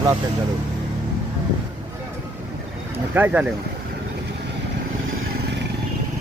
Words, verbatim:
अभ्यास चालू. काय चालेल मग